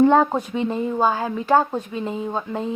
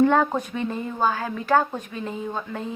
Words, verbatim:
मिला कुछ भी नहीं हुआ है, मिटा कुछ भी नहीं हुआ नहीं